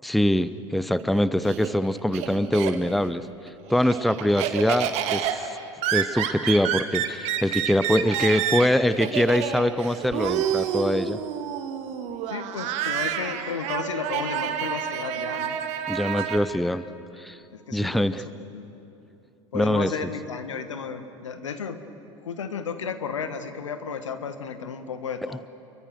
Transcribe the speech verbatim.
Sí, exactamente, o sea que somos completamente vulnerables. Toda nuestra privacidad es, es subjetiva porque el que quiera puede, el que puede, el que quiera y sabe cómo hacerlo, entra a toda ella. Uh, Sí, pues, pero hay que preguntar si la podemos llamar privacidad ya, ¿no? Ya no hay privacidad. Es que Ya sí, no hay- pues, por eso me no, voy a hacer eso es. ermitaño. Ahorita me- ya- de hecho, justamente me tengo que ir a correr, así que voy a aprovechar para desconectarme un poco de todo.